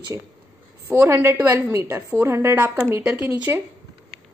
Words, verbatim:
नीचे four hundred twelve metre, four hundred आपका metre के नीचे